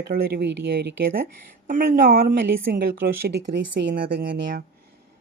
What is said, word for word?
ആയിട്ടുള്ളൊരു വീഡിയോ ആയിരിക്കും ഇത്. നമ്മൾ നോർമലി സിംഗിൾ ക്രോഷ്യ ഡിക്രീസ് ചെയ്യുന്നത് എങ്ങനെയാണ്,